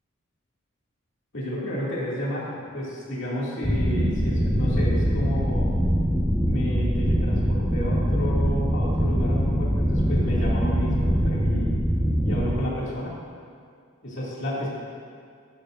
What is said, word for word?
Pues yo lo primero que haría es llamar, pues digamos si, si es, no sé, es como me teletransporté a otro, a otro lugar, a otro cuerpo, entonces pues me llamo a mí mismo, ¿no? Y, y hablo con la persona. Esa es la,